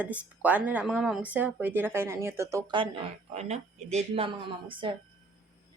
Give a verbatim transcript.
Kuan na na mga ma'am sir, pwede na kayo na niyo tutukan or ano, i-dead ma mga ma'am sir.